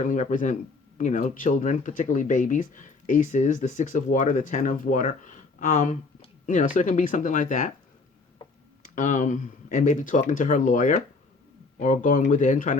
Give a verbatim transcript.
represent, you know, children, particularly babies. Aces, the six of water, the ten of water. Um, you know, so it can be something like that. Um, and maybe talking to her lawyer or going within, trying